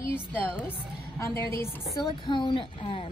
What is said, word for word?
Use those. Um, they're these silicone um,